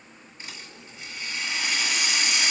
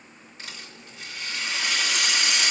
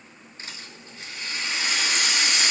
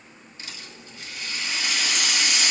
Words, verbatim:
(no speech)